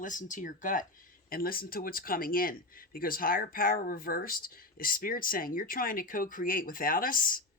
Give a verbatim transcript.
Listen to your gut and listen to what's coming in, because higher power reversed is spirit saying you're trying to co-create without us.